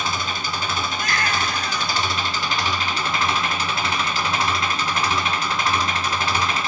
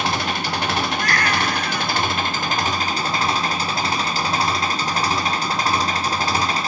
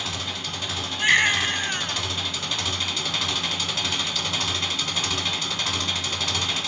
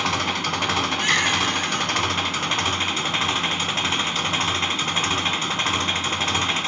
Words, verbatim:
(no speech)